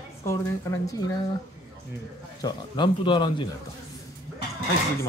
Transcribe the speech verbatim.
ゴールデンアランジーナ、うん、じゃあランプドアランジーナやった。はい、続きまして